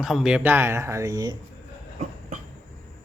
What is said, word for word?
ทำเว็บได้นะอะไรอย่างนี้